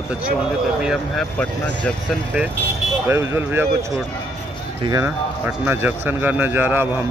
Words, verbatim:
बहुत अच्छे होंगे। तो अभी हम हैं पटना जंक्शन पे, भाई उज्जवल भैया को छोड़, ठीक है ना। पटना जंक्शन का नज़ारा अब हम